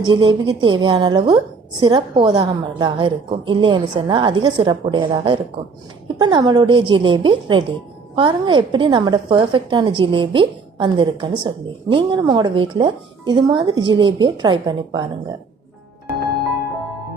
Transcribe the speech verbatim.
ஜிலேபிக்கு தேவையான அளவு சிரப் போதாமலாக இருக்கும், இல்லைன்னு சொன்னால் அதிக சிரப்புடையதாக இருக்கும். இப்போ நம்மளுடைய ஜிலேபி ரெடி. பாருங்கள் எப்படி நம்மளோட பர்ஃபெக்டான ஜிலேபி வந்திருக்குன்னு சொல்லி. நீங்களும் உங்களோட வீட்டில் இது மாதிரி ஜிலேபியை ட்ரை பண்ணி பாருங்கள்.